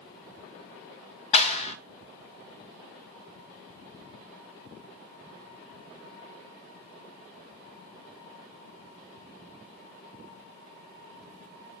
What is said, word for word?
(no speech)